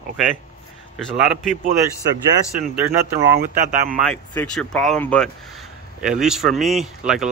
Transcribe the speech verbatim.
okay? There's a lot of people that suggest, and there's nothing wrong with that. That might fix your problem, but at least for me, like a